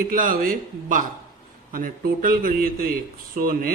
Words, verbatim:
કેટલા આવે બાર અને ટોટલ કરીએ તો એકસો ને